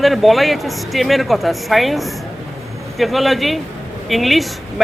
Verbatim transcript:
আমাদের বলাই আছে স্টেমের কথা, সায়েন্স, টেকনোলজি, ইংলিশ।